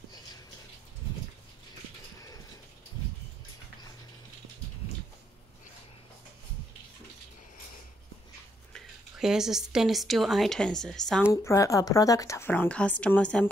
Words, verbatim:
Here's stainless steel items. Some pro uh, product from customer sample.